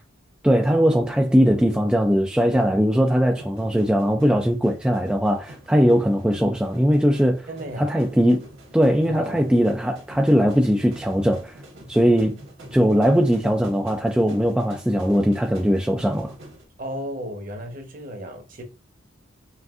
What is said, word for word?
对，他如果从太低的地方这样子摔下来，比如说他在床上睡觉，然后不小心滚下来的话，他也有可能会受伤，因为就是真的呀。他太低，对，因为他太低了，他他就来不及去调整，所以就来不及调整的话，他就没有办法四脚落地，他可能就会受伤了。哦，原来是这样，其